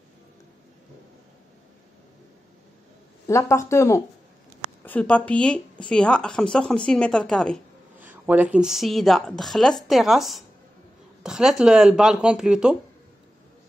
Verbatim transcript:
لابارتمون في البابيي فيها خمسة وخمسين متر كاري، ولكن السيده دخلت التيراس، دخلت البالكون بلوتو،